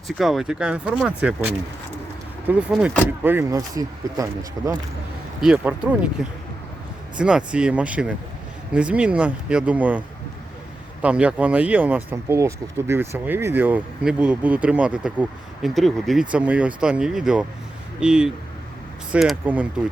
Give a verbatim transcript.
Цікавить, яка інформація по ній? Телефонуйте, відповім на всі питання. Да? Є партроніки. Ціна цієї машини незмінна, я думаю. Там як вона є, у нас там полоску, хто дивиться мої відео, не буду, буду тримати таку інтригу. Дивіться мої останні відео і все коментуйте.